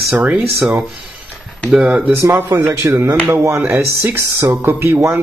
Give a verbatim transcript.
Sorry, so the the smartphone is actually the number one S six, so copy one